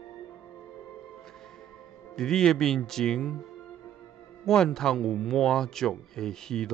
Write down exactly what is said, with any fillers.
伫你的面前，我通有满足的喜乐。